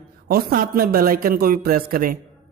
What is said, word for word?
और साथ में बेल आइकन को भी प्रेस करें।